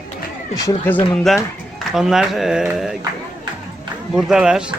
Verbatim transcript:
Işıl kızımın da onlar e, buradalar.